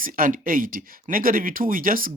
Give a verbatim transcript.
and eight. Negative two, we just